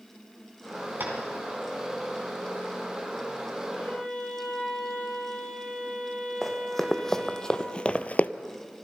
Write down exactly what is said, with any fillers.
(no speech)